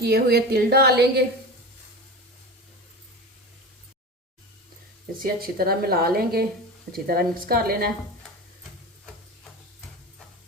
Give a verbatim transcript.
किए हुए तिल डालेंगे। इसे अच्छी तरह मिला लेंगे, अच्छी तरह मिक्स कर लेना है।